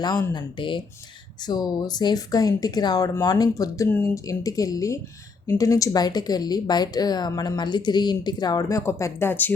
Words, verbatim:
ఎలా ఉందంటే సో సేఫ్గా ఇంటికి రావడం, మార్నింగ్ పొద్దున్న నుంచి ఇంటికి వెళ్ళి ఇంటి నుంచి బయటకు వెళ్ళి బయట మనం మళ్ళీ తిరిగి ఇంటికి రావడమే ఒక పెద్ద అచీవ్